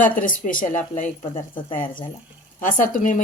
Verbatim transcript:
रात्री स्पेशल आपला एक पदार्थ तयार झाला. असा तुम्ही